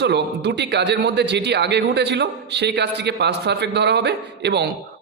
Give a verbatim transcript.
চলো দুটি কাজের মধ্যে যেটি আগে ঘটেছিল সেই কাজটিকে পাস্ট পারফেক্ট ধরা হবে এবং